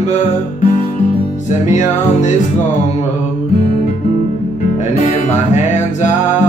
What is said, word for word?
Set me on this long road, and in my hands I